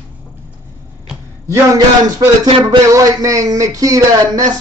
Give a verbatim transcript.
Young Guns for the Tampa Bay Lightning, Nikita Nestor.